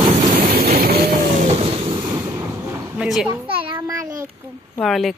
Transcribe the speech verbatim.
Assalamualaikum. Waalaikum.